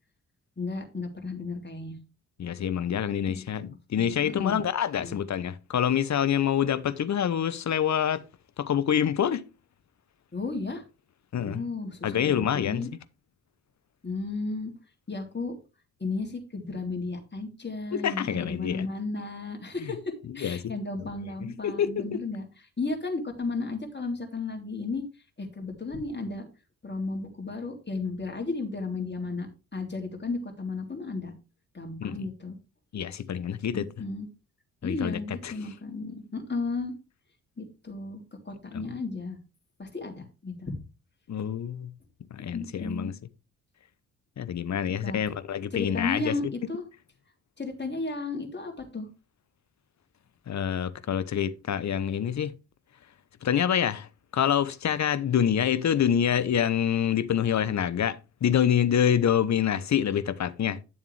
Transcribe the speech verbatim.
Enggak, enggak pernah dengar kayaknya. Iya sih emang jarang di Indonesia. Di Indonesia itu malah Mm-mm. nggak ada sebutannya. Kalau misalnya mau dapat juga harus lewat toko buku impor. Oh ya, Heeh. oh susah Harganya juga lumayan ya. sih. Hmm, ya aku ininya sih ke Gramedia aja, yang nggak Gak yang di media. mana-mana, Iya sih. yang gampang-gampang, bener nggak? Iya kan di kota mana aja kalau misalkan lagi ini, eh kebetulan nih ada promo buku baru, ya mampir aja di Gramedia mana aja gitu kan di kota manapun ada, gampang Mm, gitu. Iya sih paling enak gitu tuh. Hmm, Lagi iya kalau dekat. gitu makanya, Heeh, gitu ke kotanya aja, pasti ada gitu. Oh, lumayan sih emang Mm-mm. sih. Ya gimana ya, Lah, saya emang lagi pengen ceritanya aja yang sih. itu, ceritanya yang itu apa tuh? Eh, kalau cerita yang ini sih, sebutannya apa ya? Kalau secara dunia itu dunia yang dipenuhi oleh naga, didomi- didominasi lebih tepatnya.